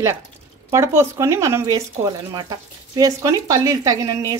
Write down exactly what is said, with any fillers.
ఇలా వడపోసుకొని మనం వేసుకోవాలన్నమాట. వేసుకొని పల్లీలు తగినన్ని